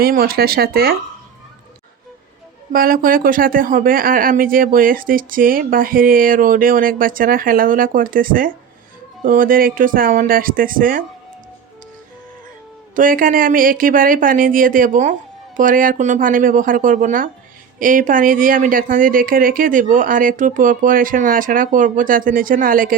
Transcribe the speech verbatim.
এই মশলার সাথে ভালো করে কষাতে হবে। আর আমি যে বয়েস দিচ্ছি বাহিরে রোডে অনেক বাচ্চারা খেলাধুলা করতেছে, তো ওদের একটু সাউন্ড আসতেছে। তো এখানে আমি একেবারেই পানি দিয়ে দেব, পরে আর কোনো পানি ব্যবহার করব না। এই পানি দিয়ে আমি ঢাকনা দিয়ে ঢেকে রেখে দেব আর একটু পর পর এসে নাড়াচাড়া করব যাতে নিচে না লেগে